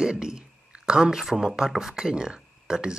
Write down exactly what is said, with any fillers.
Nyeri comes from a part of Kenya that is